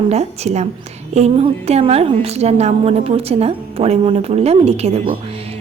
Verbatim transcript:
আমরা ছিলাম। এই মুহূর্তে আমার হোমস্টেটার নাম মনে পড়ছে না, পরে মনে পড়লে আমি লিখে দেবো।